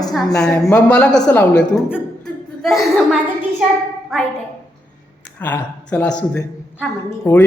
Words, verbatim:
नाही मग मला कसं लावलंय तू? माझं टी शर्ट व्हाईट आहे. हा चला असू दे. हा मग होळी